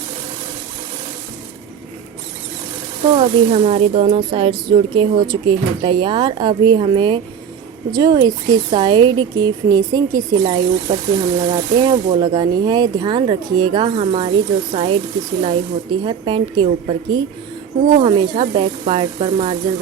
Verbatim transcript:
तो अभी हमारी दोनों साइड्स जुड़ के हो चुकी हैं तैयार। अभी हमें जो इसकी साइड की फिनिशिंग की सिलाई ऊपर से हम लगाते हैं वो लगानी है। ध्यान रखिएगा हमारी जो साइड की सिलाई होती है पैंट के ऊपर की वो हमेशा बैक पार्ट पर मार्जिन